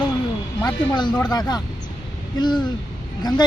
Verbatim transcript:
ಮಾಧ್ಯಮಗಳಲ್ಲಿ ನೋಡಿದಾಗ ಇಲ್ಲಿ ಗಂಗಾ